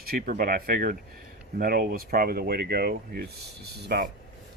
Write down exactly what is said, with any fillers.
cheaper, but I figured metal was probably the way to go. It's, this is about